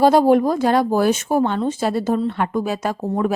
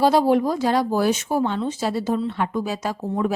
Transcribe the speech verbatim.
কথা বলবো যারা বয়স্ক মানুষ, যাদের ধরুন হাঁটু ব্যথা, কোমর